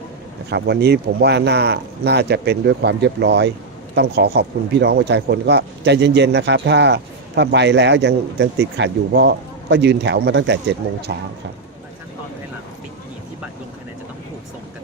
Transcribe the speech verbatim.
นะครับวันนี้ผมว่าน่าน่าจะเป็นด้วยความเรียบร้อยต้องขอขอบคุณพี่น้องประชาชนก็ใจเย็นๆนะครับถ้าถ้าใบแล้วยังยังติดขัดอยู่เพราะก็ยืนแถวมาตั้งแต่เจ็ดโมงเช้าครับขั้นตอนภายหลังปิดหีบที่บัตรลงคะแนนจะต้องถูกส่งกัน